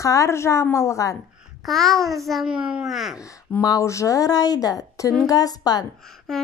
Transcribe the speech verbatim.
Қар жамылған, қар жамылған. Маужырайды түнгі аспан,